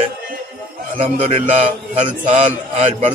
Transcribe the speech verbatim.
अल्हम्दुलिल्लाह हर साल आज बढ़